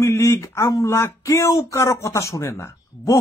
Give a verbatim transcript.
লীগ আমলা কেউ কারো কথা শুনে না।